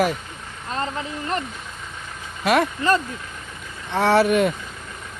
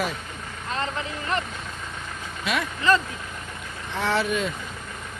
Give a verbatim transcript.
আমার বাড়ি নদী। হ্যাঁ নদী। আর